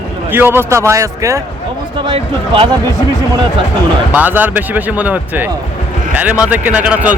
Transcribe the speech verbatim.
কি অবস্থা ভাই আজকে? অবস্থা ভাই একটু বাজার বেশি বেশি মনে হচ্ছে আজকে মনে হয়। বাজার বেশি বেশি মনে হচ্ছে। এর মাঝে কেনাকাটা চলছে।